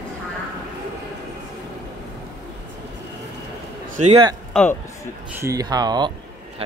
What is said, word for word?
十月二十七号。